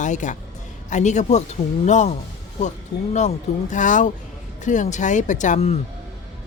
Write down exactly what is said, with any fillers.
ท้ายค่ะอันนี้ก็พวกถุงน่องพวกถุงน่องถุงเท้าเครื่องใช้ประจ